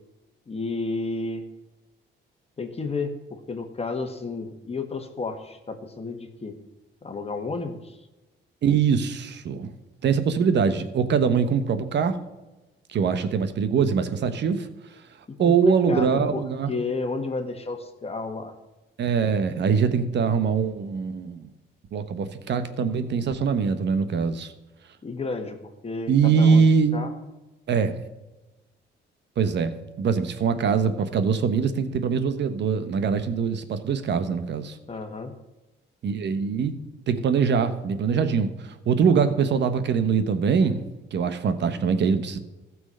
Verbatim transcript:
E tem que ver, porque no caso, assim, e o transporte? Está pensando em de quê? Alugar um ônibus? Isso. Tem essa possibilidade. Ou cada um ir com o próprio carro, que eu acho até mais perigoso e mais cansativo, E ou complicado, alugar, alugar. porque onde vai deixar os carros lá? É, aí já tem que tá, arrumar um, um local para ficar, que também tem estacionamento, né, no caso. E grande, porque cada um de E carro. é, pois é. Por exemplo, se for uma casa para ficar duas famílias, tem que ter pelo menos duas, duas- na garagem tem dois, espaço para dois carros, né, no caso. Aham. E aí tem que planejar, bem planejadinho. Outro lugar que o pessoal tava querendo ir também, que eu acho fantástico também, que aí não precisa.